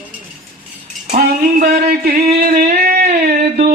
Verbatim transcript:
అందరికీ